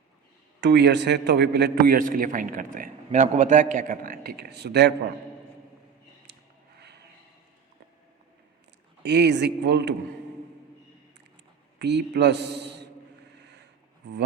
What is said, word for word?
Two years है तो अभी पहले टू ईयर्स के लिए फाइंड करते हैं। मैंने आपको बताया क्या करना है, ठीक है। So therefore A is equal to P plus